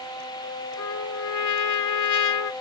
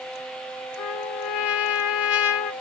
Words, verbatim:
(no speech)